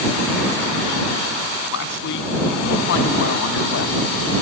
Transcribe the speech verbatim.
Lastly, you'll find a wire on your left.